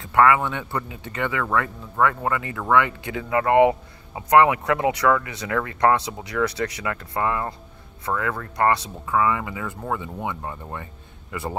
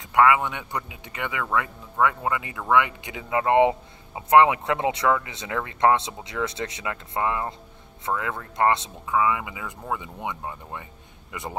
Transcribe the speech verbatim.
compiling it, putting it together, writing, writing what I need to write, getting it all. I'm filing criminal charges in every possible jurisdiction I can file for every possible crime, and there's more than one, by the way. There's a lot.